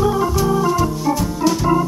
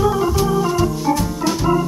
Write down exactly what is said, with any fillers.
(no speech)